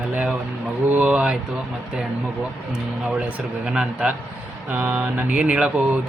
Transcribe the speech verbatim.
ಅಲ್ಲೇ ಒಂದು ಮಗು ಆಯಿತು ಮತ್ತು ಹೆಣ್ಮಗು. ಅವಳ ಹೆಸರು ಗಗನ ಅಂತ. ನಾನು ಏನು ಹೇಳಕ್ಕೆ ಹೋಗಿ